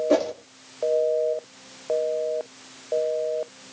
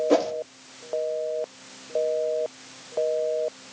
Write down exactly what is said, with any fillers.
(no speech)